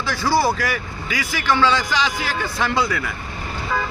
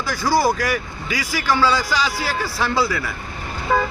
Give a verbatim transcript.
ਤੋਂ ਸ਼ੁਰੂ ਹੋ ਕੇ ਡੀਸੀ ਕੰਪਲੈਕਸ ਅਸੀਂ ਇੱਕ ਸੈਂਪਲ ਦੇਣਾ ਹੈ।